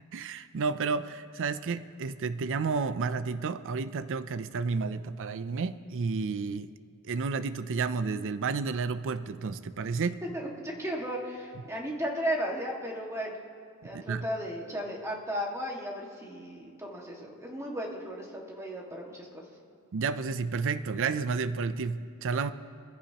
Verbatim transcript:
No, pero ¿sabes qué? Este, te llamo más ratito. Ahorita tengo que alistar mi maleta para irme y en un ratito te llamo desde el baño del aeropuerto. Entonces, ¿te parece? Pucha, qué horror. Ya ni te atrevas, ya, pero bueno, ya trata de echarle harta agua y a ver si tomas eso. Es muy bueno el Rolestar, te va a ayudar para muchas cosas. Ya, pues sí, perfecto. Gracias más bien por el tip. Charlamos.